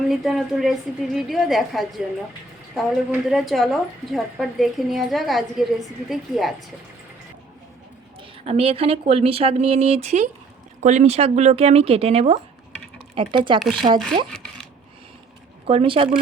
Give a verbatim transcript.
নিত্য নতুন recipe video দেখার জন্য। তাহলে বন্ধুরা চলো ঝটপট দেখে নেওয়া যাক আজকের রেসিপিতে কি আছে। আমি এখানে কলমি শাক নিয়ে নিয়েছি। কলমি শাকগুলোকে আমি কেটে নেব একটা চাকুর সাহায্যে। কলমি শাকগুলো